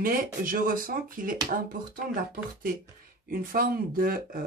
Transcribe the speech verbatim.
mais je ressens qu'il est important d'apporter une forme de euh,